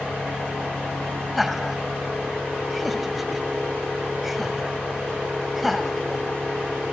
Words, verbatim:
(no speech)